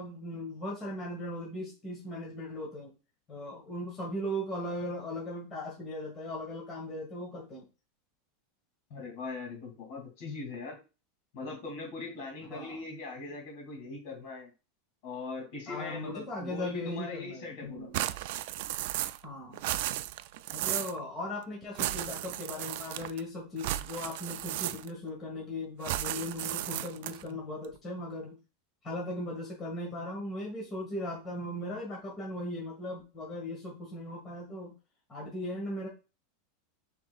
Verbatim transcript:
बहुत सारे मैनेजमेंट होते हैं, बीस तीस मैनेजमेंट होते हैं। अ, उनको सभी लोगों को अलग अलग अलग टास्क दिया जाता है, अलग अलग काम दिया जाता है, वो करते हैं। अरे वाह यार, ये तो बहुत अच्छी चीज है यार। मतलब तुमने पूरी प्लानिंग कर ली है हाँ। कि आगे जाके मेरे को यही करना है, और इसी हाँ, में मुझे तो मतलब आगे गोल भी जाके यही तुम्हारा यही करना है। सेट है पूरा। हाँ, मतलब और आपने क्या सोचा बैकअप के बारे में? अगर ये सब चीज जो आपने खुद की बिजनेस शुरू करने की बात बोली, मुझे खुद का बिजनेस करना बहुत अच्छा है, मगर हालातों की वजह से कर नहीं पा रहा हूँ। मैं भी सोच ही रहा था, मेरा भी बैकअप प्लान वही है। मतलब अगर ये सब कुछ नहीं हो पाया तो एट दी एंड मेरा